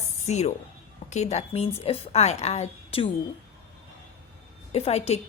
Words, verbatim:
zero. Okay, that means if I add two, if I take